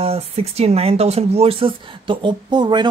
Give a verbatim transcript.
uh, sixty-nine thousand versus the Oppo Reno